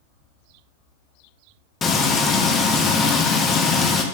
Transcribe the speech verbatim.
(no speech)